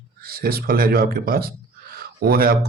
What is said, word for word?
शेष फल है जो आपके पास वो है आपको